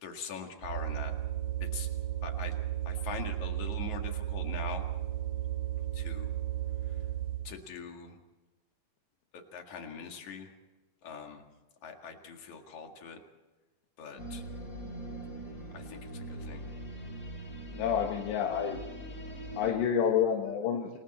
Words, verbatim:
there's so much power in that. It's, I, I, I find it a little more difficult now to, to do that, that kind of ministry. Um, I, I do feel called to it, but I think it's a good thing. No, I mean, yeah, I, I hear you all around that. One of the